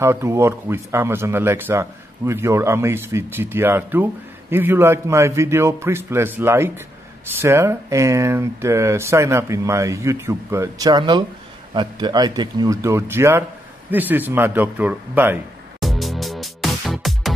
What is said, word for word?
how to work with Amazon Alexa with your Amazfit G T R two. If you liked my video, please press like, share, and uh, sign up in my YouTube uh, channel at uh, i tech news dot g r. This is Matt Doctor. Bye.